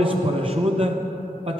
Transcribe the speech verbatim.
Deus ajuda.